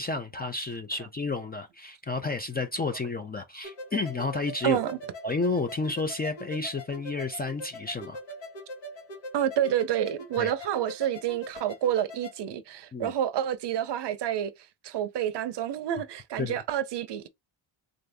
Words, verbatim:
像他是学金融的，然后他也是在做金融的，然后他一直有，嗯，因为我听说 C F A 是分一二三级是吗？哦，对对对，我的话我是已经考过了一级，嗯，然后二级的话还在筹备当中，感觉二级比